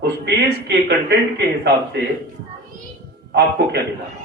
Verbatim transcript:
उस पेज के कंटेंट के हिसाब से आपको क्या मिला।